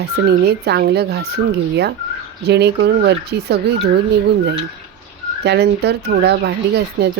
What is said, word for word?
घासणीने चांगलं घासून घेऊया, जेणेकरून वरची सगळी धूळ निघून जाईल. त्यानंतर थोडा भांडी घासण्याचा